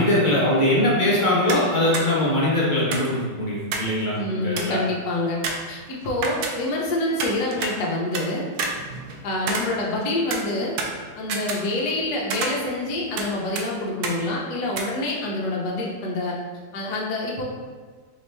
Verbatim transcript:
மனிதர்களை அவங்க என்ன பேசுறாங்களோ அதை வந்து நம்ம மனிதர்களை கண்டுபிடிக்க முடியும் இல்லைங்களா? ம், கண்டிப்பாங்க. இப்போ விமர்சனம் செய்யறவங்ககிட்ட வந்து ஆஹ், நம்மளோட பதில் வந்து அந்த வேலையில வேலை செஞ்சு அதை நம்ம பதிலா கொடுக்கணுங்களா, இல்ல உடனே அதனோட பதில் அந்த அந்த அந்த இப்போ